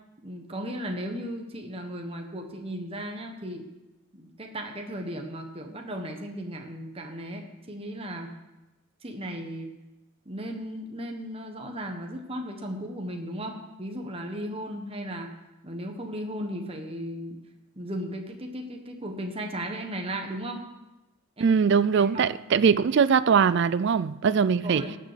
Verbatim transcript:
Ừm, có nghĩa là nếu như chị là người ngoài cuộc chị nhìn ra nhá, thì cái tại cái thời điểm mà kiểu bắt đầu nảy sinh tình cảm cảm này ấy, chị nghĩ là chị này nên nên ờ, rõ ràng và dứt khoát với chồng cũ của mình, đúng không? Ví dụ là ly hôn, hay là ờ, nếu không ly hôn thì phải dừng cái cái cái cái cái, cái cuộc tình sai trái với anh này lại, đúng không? Em thấy Ừ, đúng đúng, tại tại vì cũng chưa ra tòa mà đúng không? Bao giờ mình đúng phải rồi.